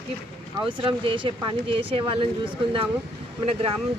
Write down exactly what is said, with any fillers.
అవసరం చేసే పని చేసే వాళ్ళని చూసుకుందాము. మన గ్రామం